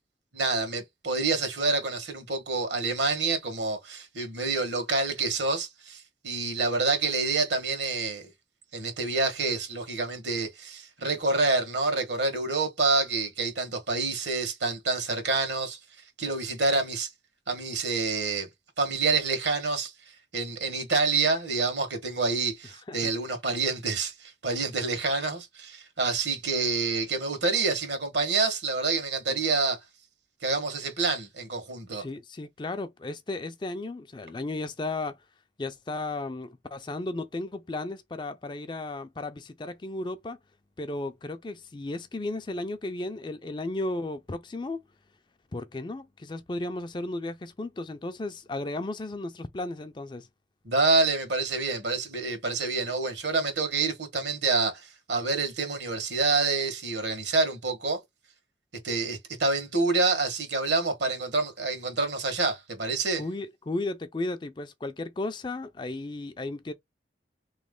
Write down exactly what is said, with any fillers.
Nada, ¿me podrías ayudar a conocer un poco Alemania como eh, medio local que sos? Y la verdad que la idea también eh, en este viaje es lógicamente recorrer, ¿no? Recorrer Europa, que, que hay tantos países tan, tan cercanos. Quiero visitar a mis, a mis eh, familiares lejanos en, en Italia, digamos, que tengo ahí de algunos parientes, parientes lejanos. Así que, que me gustaría, si me acompañás, la verdad que me encantaría que hagamos ese plan en conjunto. Sí, sí, claro. Este, este año, o sea, el año ya está, ya está mm, pasando. No tengo planes para, para ir a, para visitar aquí en Europa, pero creo que si es que vienes el año que viene, el, el año próximo, ¿por qué no? Quizás podríamos hacer unos viajes juntos. Entonces, agregamos eso a nuestros planes, entonces. Dale, me parece bien, me parece, eh, parece bien, Owen. Yo ahora me tengo que ir justamente a, a ver el tema universidades y organizar un poco este, est- esta aventura, así que hablamos para encontrar, encontrarnos allá, ¿te parece? Cuí- Cuídate, cuídate. Y pues cualquier cosa, ahí, ahí